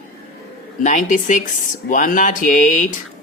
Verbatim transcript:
ninety-six, one oh eight,